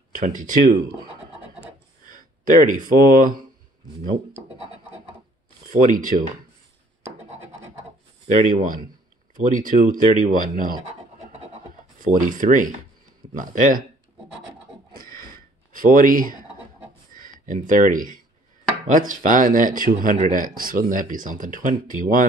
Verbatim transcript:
twenty-two, thirty-four, nope, forty-two, thirty-one, forty-two, thirty-one, no, forty-three, not there, forty, and thirty. Let's find that two hundred X. Wouldn't that be something? twenty-one.